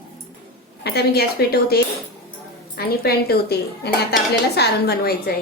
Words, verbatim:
आता मी गॅस पेटवते आणि पॅन ठेवते आणि आता आपल्याला सारण बनवायचं आहे.